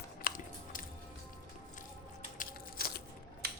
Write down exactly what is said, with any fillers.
(no speech)